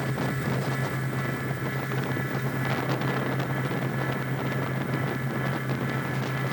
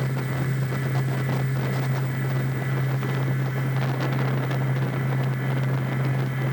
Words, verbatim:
(no speech)